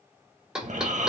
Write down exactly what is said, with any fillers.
(no speech)